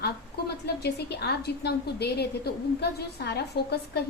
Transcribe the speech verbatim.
आपको मतलब जैसे कि आप जितना उनको दे रहे थे तो उनका जो सारा फोकस कहीं